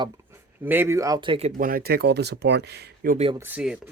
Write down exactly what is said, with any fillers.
maybe I'll take it when I take all this apart. You'll be able to see it.